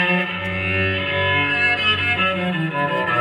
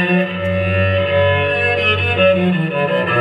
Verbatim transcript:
(no speech)